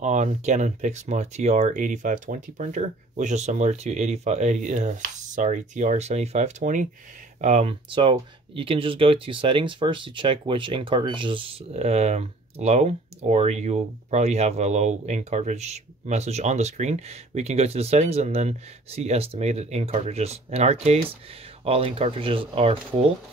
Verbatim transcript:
on Canon Pixma T R eighty-five twenty printer, which is similar to eighty-five, eighty, uh, sorry, T R seventy-five twenty. Um, so you can just go to settings first to check which ink cartridge is um, low, or you probably have a low ink cartridge message on the screen. We can go to the settings and then see estimated ink cartridges. In our case, all ink cartridges are full.